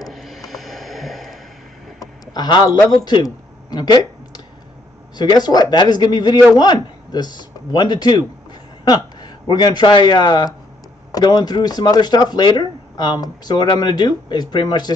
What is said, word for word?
Aha, level two. Okay? So guess what? That is going to be video one. This one to two. We're going to try uh, going through some other stuff later. Um, so what I'm going to do is pretty much just